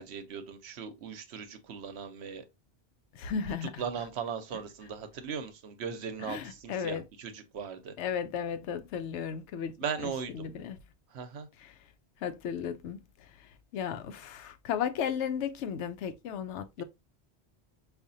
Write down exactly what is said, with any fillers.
tercih ediyordum. Şu uyuşturucu kullanan ve tutuklanan falan sonrasında hatırlıyor musun? Gözlerinin altı simsiyah Evet. bir çocuk vardı. Evet evet hatırlıyorum. Ben Kıvırcıklar şimdi oydum. biraz. Haha. Hatırladım. Ya uf, Kavak ellerinde kimdim peki? Onu atladım.